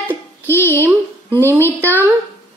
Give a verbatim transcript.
किम निमित्तम